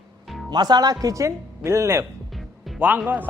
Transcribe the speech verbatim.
Masala kitchen வில்லேவ். வாங்க